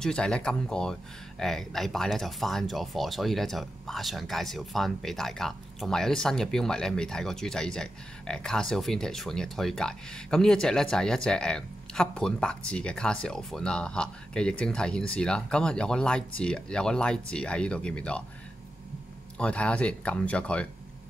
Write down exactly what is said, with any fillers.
豬仔咧今個誒禮拜咧就翻咗貨，所以咧就馬上介紹翻俾大家。同埋有啲新嘅標迷咧未睇過豬仔呢隻誒 Casio Vintage 款嘅推介。咁呢一隻咧就係、是、一隻誒、呃、黑盤白字嘅 Casio 款啦嚇嘅液晶體顯示啦。咁啊有個 Light 字，有個 Light 字喺呢度見唔見到？我哋睇下先，撳着佢，